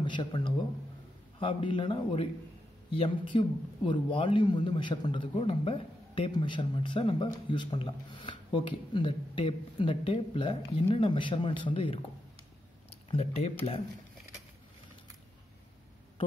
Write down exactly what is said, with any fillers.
Measure பண்ணவோ அப்படி இல்லைனா ஒரு எம் கியூப் ஒரு வால்யூம் வந்து மெஷர் பண்ணுறதுக்கோ நம்ம டேப் மெஷர்மெண்ட்ஸை நம்ம யூஸ் பண்ணலாம். ஓகே, இந்த டேப் இந்த டேப்பில் என்னென்ன மெஷர்மெண்ட்ஸ் வந்து இருக்கும்? இந்த டேப்பில்